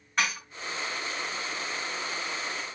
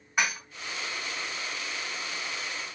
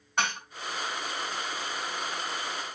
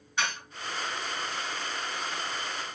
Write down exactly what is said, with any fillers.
(no speech)